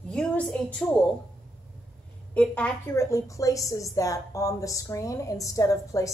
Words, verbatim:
use a tool, it accurately places that on the screen instead of placing